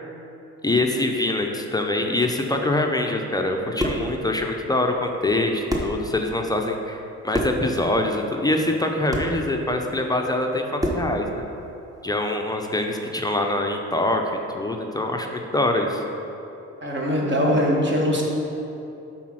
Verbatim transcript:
E esse Vinland também. E esse Tokyo Revengers, cara, eu curti muito, eu achei muito da hora o contexto e tudo, se eles lançassem mais episódios e tudo. E esse Tokyo Revengers, ele parece que ele é baseado até em fatos reais, né? De um- umas gangues que tinham lá na- em Tóquio e tudo, então eu acho muito da hora isso. Era mais da hora, não tinha noção.